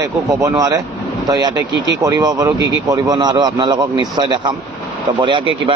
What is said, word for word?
একো ক'ব নোৱাৰে। তো ইয়াতে কি কি কৰিব পাৰোঁ কি কি কৰিব নোৱাৰোঁ আপোনালোকক নিশ্চয় দেখাম। তো বঢ়িয়াকৈ কিবা